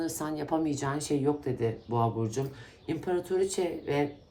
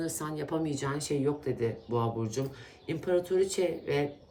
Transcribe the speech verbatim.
Sen yapamayacağın şey yok dedi Boğa burcum. İmparatoriçe ve